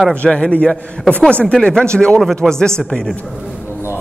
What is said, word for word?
of Jahiliyyah. Of course, until eventually all of it was dissipated.